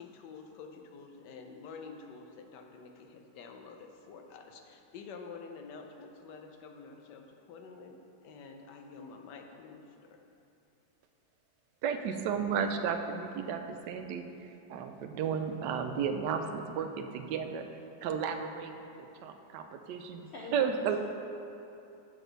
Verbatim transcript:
tools, coaching tools, and learning tools that Doctor Nikki has downloaded for us. These are morning announcements. Let us govern ourselves accordingly, and I yield my mic, Minister. Thank you so much, Doctor Nikki, Doctor Sandy, um, for doing um, the announcements, working together, collaborating for Trump competition.